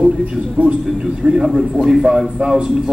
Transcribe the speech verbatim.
It is boosted to three hundred forty-five thousand